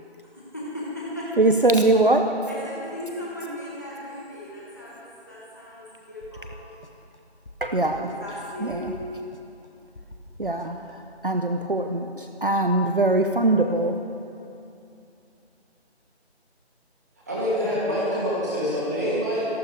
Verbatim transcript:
Please send you what? Yeah, yeah, yeah, and important, and very fundable. I'm going to have Mike Cook say something. Hey, Mike.